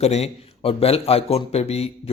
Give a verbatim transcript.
करें और bell icon पर भी